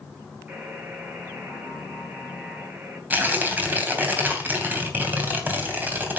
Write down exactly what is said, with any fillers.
(no speech)